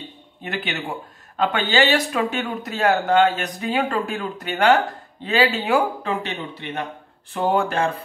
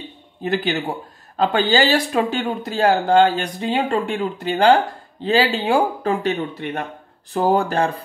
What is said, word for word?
இதுக்கு இருக்கும். அப்போ ஏஎஸ் டுவெண்ட்டி ரூட் த்ரீயாக இருந்தால் எஸ்டியும் டுவெண்ட்டி ரூட் த்ரீ தான், ஏடியும் டுவெண்ட்டி ரூட் த்ரீ தான். ஸோ தேர்